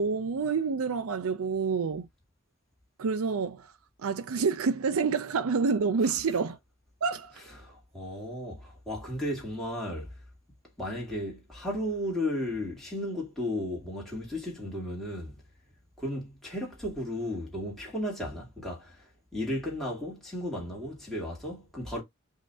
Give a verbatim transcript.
너무 힘들어가지고 그래서 아직까지 그때 생각하면은 너무 싫어. 어, 와, 근데 정말 만약에 하루를 쉬는 것도 뭔가 좀 있으실 정도면은 그럼 체력적으로 너무 피곤하지 않아? 그러니까 일을 끝나고 친구 만나고 집에 와서 그럼 바로